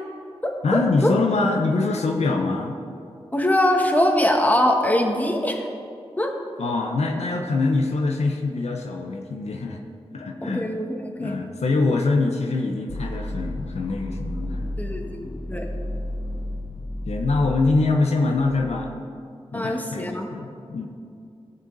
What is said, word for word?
啊，你说了吗？你不是说手表吗？我说手表、耳机。哦，那那有可能你说的声音比较小，我没听见。OK OK OK。嗯，所以我说你其实已经猜得很很那个什么了。对对对对。行，那我们今天要不先玩到这儿吧？嗯，行。嗯。